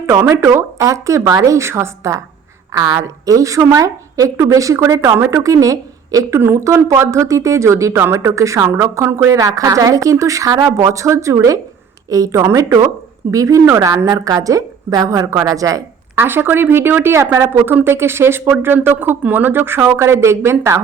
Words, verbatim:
Tomato একেবারেই সস্তা, আর এই সময় একটু বেশি করে টমেটো কিনে একটু নতুন পদ্ধতিতে যদি টমেটোকে সংরক্ষণ করে রাখা যায় কিন্তু সারা বছর জুড়ে এই টমেটো বিভিন্ন রান্নার কাজে ব্যবহার করা যায়। আশা করি ভিডিওটি আপনারা প্রথম থেকে শেষ পর্যন্ত খুব মনোযোগ সহকারে দেখবেন, তাহলে